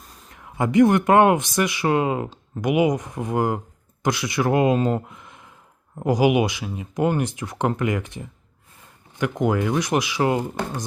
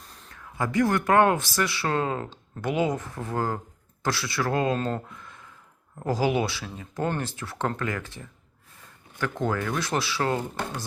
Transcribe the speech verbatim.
А Біл відправив все, що було в першочерговому оголошенні, повністю в комплекті. Такое. І вийшло, що